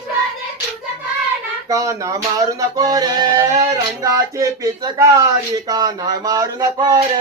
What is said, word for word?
काना मारू नको रे रंगाची पिचकारी काना मारू नको रे